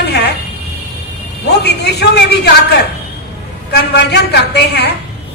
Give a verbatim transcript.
है वो विदेशों में भी जाकर कन्वर्जन करते हैं